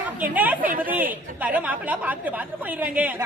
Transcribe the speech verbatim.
என்ன செய்வது? வர மாப்பிள்ள பார்த்து பார்த்து போயிடுறாங்க.